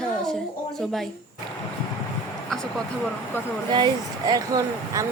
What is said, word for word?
আছে। So by. আচ্ছা কথা বলো কথা বলো গাইস। এখন আমি